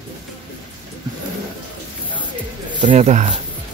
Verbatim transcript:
Ternyata